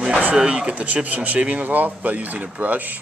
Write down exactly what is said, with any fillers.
Make sure you get the chips and shavings off by using a brush.